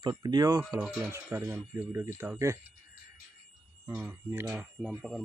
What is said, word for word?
upload video kalau kalian suka dengan video-video kita. Oke, nah, inilah penampakan